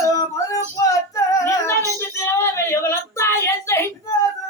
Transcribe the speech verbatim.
மறுபாட்ட